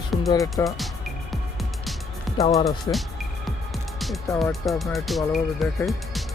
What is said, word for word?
সুন্দর একটা টাওয়ার আছে। এই টাওয়ারটা আপনার একটু ভালোভাবে দেখাই।